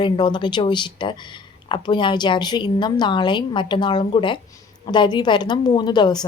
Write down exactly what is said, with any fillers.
ഉണ്ടോയെന്നൊക്കെ ചോദിച്ചിട്ട്. അപ്പോൾ ഞാൻ വിചാരിച്ചു ഇന്നും നാളെയും മറ്റന്നാളും കൂടെ, അതായത് ഈ വരുന്ന മൂന്ന് ദിവസം